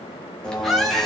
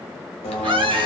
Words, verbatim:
(no speech)